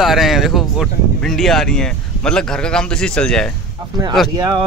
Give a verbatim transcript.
आ रहे हैं, देखो वो भिंडी आ रही हैं, मतलब घर का काम तो इसी चल जाए। में आ गया।